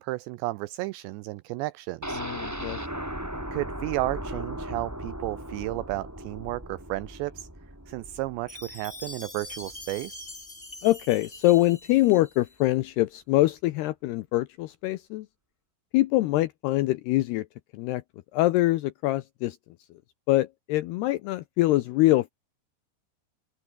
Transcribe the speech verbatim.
person conversations and connections. Mm, yes. Could V R change how people feel about teamwork or friendships, since so much would happen in a virtual space? Okay, so when teamwork or friendships mostly happen in virtual spaces, people might find it easier to connect with others across distances, but it might not feel as real